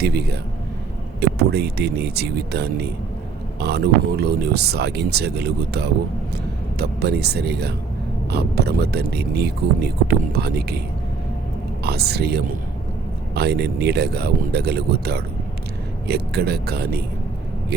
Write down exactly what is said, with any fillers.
వ్యక్తివిగా ఎప్పుడైతే నీ జీవితాన్ని ఆ అనుభవంలో నువ్వు సాగించగలుగుతావో తప్పనిసరిగా ఆ పరమతండ్రి నీకు నీ కుటుంబానికి ఆశ్రయము, ఆయన నీడగా ఉండగలుగుతాడు. ఎక్కడ కానీ